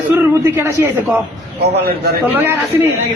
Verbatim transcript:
শুরুর বুদ্ধি কেটা শিয়েছে ক তোর লগে আর আসিনি।